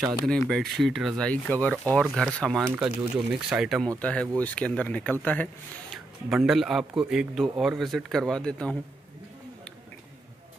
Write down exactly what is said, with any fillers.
चादरें, bedsheet, रज़ाई cover और घर सामान का जो जो मिक्स आइटम होता है वो इसके अंदर निकलता है। बंडल आपको एक दो और विज़िट करवा देता हूँ।